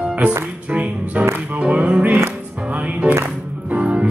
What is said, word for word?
A sweet dreams, so leave our worries behind you.